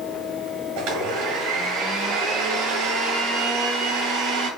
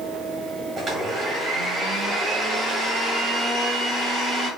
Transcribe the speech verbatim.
(no speech)